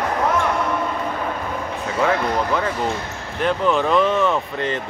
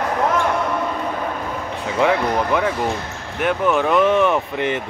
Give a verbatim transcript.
Agora é gol, agora é gol. Demorou, Alfredo.